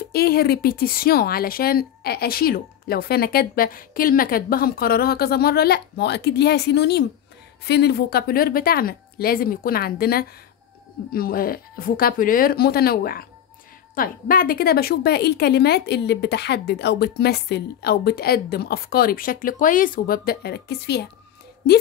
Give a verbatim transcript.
ايه الريبيتيشن علشان اشيله. لو فانا كاتبه كلمه كاتباها مكررها كذا مره، لا ما هو اكيد ليها سينونيم. فين الفوكابولير بتاعنا؟ لازم يكون عندنا فوكابولير متنوعه. طيب بعد كده بشوف بقى ايه الكلمات اللي بتحدد او بتمثل او بتقدم افكاري بشكل كويس وببدا اركز فيها.